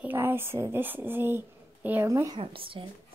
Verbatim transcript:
Hey guys, so this is a video of my hamster.